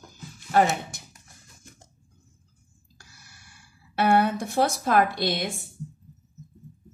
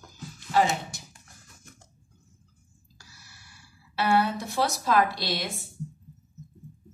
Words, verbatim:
All right. Uh, the first part is